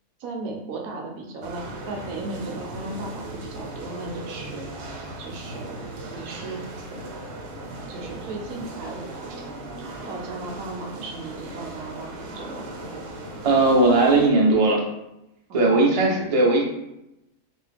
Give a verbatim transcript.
在美国打的比较烂，在北美这边加拿大打的比较多，那就是就是你是就是最近才到加拿大吗？还是你到加拿大很久了？呃，我来了一年多了。对，我一开始，对我一